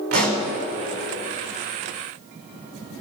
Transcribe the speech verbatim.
(no speech)